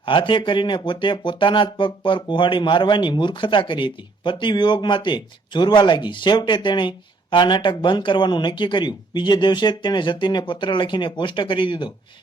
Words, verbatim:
હાથે કરીને પોતે પોતાના જ પગ પર કુહાડી મારવાની મૂર્ખતા કરી હતી. પતિ વિયોગમાં તે જોરવા લાગી. છેવટે તેણે આ નાટક બંધ કરવાનું નક્કી કર્યું. બીજે દિવસે જ તેણે જતીનને પત્ર લખીને પોસ્ટ કરી દીધો.